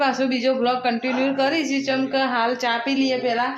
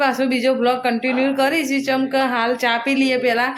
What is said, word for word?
પાછો બીજો blog continue કરીશું. ચમ કે હાલ ચા પી લઈએ પહેલાં,